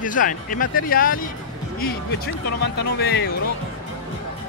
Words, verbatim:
Design e materiali, i duecentonovantanove euro